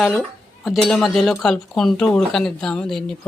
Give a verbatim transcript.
మధ్యలో మధ్యలో కలుపుకుంటూ ఉడకనిద్దాము దీన్ని.